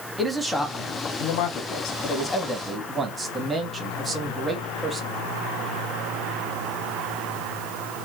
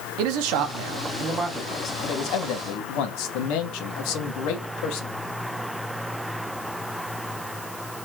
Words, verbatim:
It is a shop in the marketplace, but it was evidently once the mansion of some great person.